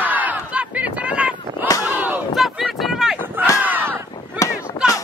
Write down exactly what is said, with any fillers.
Stop feet to the left. Move. Stop feet to the right.